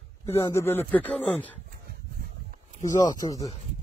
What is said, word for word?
Bir tane de böyle pekalan kızı atırdı.